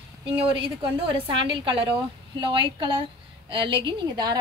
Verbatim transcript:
நீங்க ஒரு இதுக்கு வந்து ஒரு சாண்டில் கலரோ இல்ல ஒயிட் கலர் லெகின் நீங்க தாராளமா